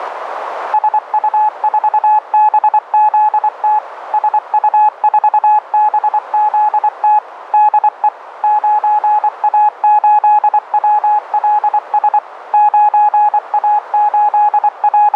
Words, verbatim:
(no speech)